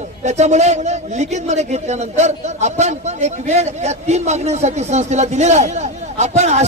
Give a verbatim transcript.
त्याच्यामुळे लिखित मध्ये घेतल्यानंतर आपण एक वेळ या तीन मागण्यांसाठी संस्थेला दिलेला आहे. आपण